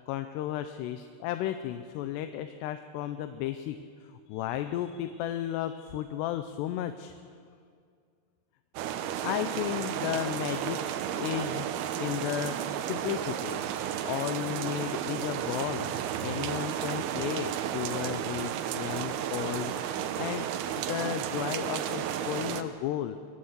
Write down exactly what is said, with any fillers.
controversies, everything. So let's start from the basic. Why do people love football so much? I think the magic is in the simplicity. All you need is a ball. Anyone can play, poor, rich, young, old, and the joy of scoring a goal.